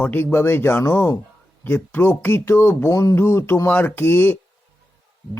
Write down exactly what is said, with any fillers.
সঠিকভাবে জানো যে প্রকৃত বন্ধু তোমার কে?